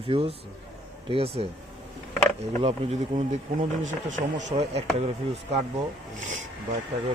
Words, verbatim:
Fuse, ঠিক আছে। এগুলো আপনি যদি কোনো কোনো জিনিস একটা সমস্যা হয়, একটা করে ফিউজ কাটবো বা একটা করে